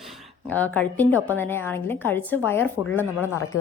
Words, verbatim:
കഴുപ്പിൻ്റെ ഒപ്പം തന്നെ ആണെങ്കിലും കഴിച്ച് വയർ ഫുള്ള് നമ്മൾ നിറയ്ക്കുക.